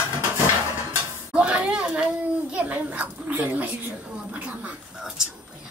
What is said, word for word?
Kung ano naman, hindi man ako. Hindi naman susunod. Ba't naman?